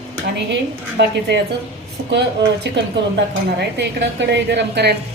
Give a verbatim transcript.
आणि हे बाकीचं याचं सुकं चिकन करून दाखवणार आहे. ते इकडं कढई गरम करायला